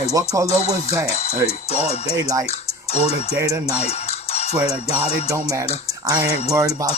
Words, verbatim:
Hey, what color was that? Hey, broad daylight or the dead of night. Swear to God, it don't matter. I ain't worried about